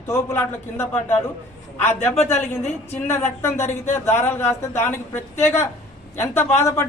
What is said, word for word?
తోపులాట్లో కింద పడ్డాడు. ఆ దెబ్బ తగిలింది, చిన్న రక్తం తరిగితే దారాలు కాస్తే దానికి ప్రత్యేక ఎంత బాధపడ్డా